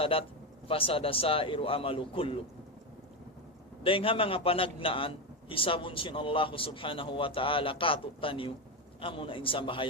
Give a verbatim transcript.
dat fasada sairu amalu kullu. Dahil nga mga panagnaan, hisabon sin Allah subhanahu wa ta'ala katut taniw, amo na insang bahaya.